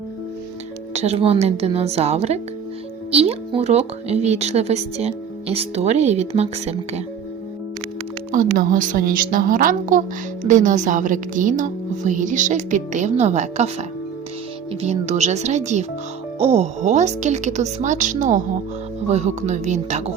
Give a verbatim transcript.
Червоний динозаврик і урок ввічливості. Історії від Максимки. Одного сонячного ранку динозаврик Діно вирішив піти в нове кафе. Він дуже зрадів. «Ого, скільки тут смачного!» – вигукнув він так